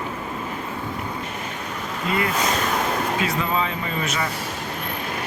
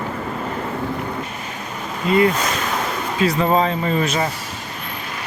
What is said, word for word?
и впізнаваємий вже